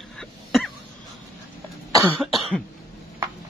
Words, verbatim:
(no speech)